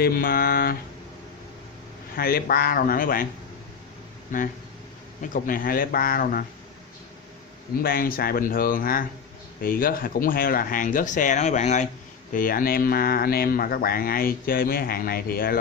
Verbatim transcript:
Em uh, hai không ba rồi nè mấy bạn nè, mấy cục này hai không ba rồi nè, cũng đang xài bình thường ha. Thì rất cũng theo là hàng rớt xe đó mấy bạn ơi. Thì anh em anh em mà các bạn ai chơi mấy hàng này thì